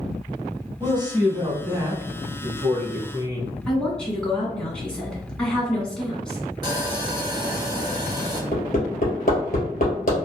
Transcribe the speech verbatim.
We'll see about that, retorted the Queen. I want you to go out now, she said. I have no stamps.